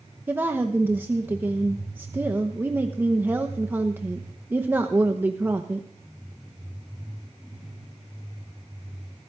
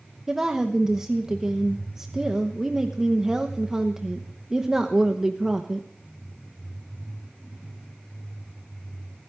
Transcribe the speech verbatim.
If I have been deceived again, still we may glean health and content, if not worldly profit.